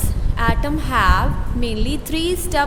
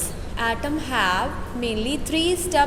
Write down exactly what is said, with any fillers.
Atoms have mainly three stub